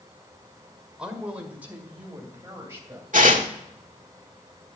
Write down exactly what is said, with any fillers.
I'm willing to take you and Parrish back.